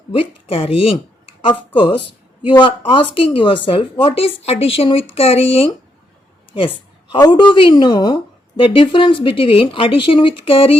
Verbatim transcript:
with carrying. Of course, you are asking yourself, what is addition with carrying? Yes. How do we know the difference between addition with carrying